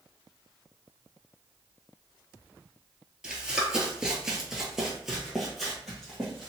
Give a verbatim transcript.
(no speech)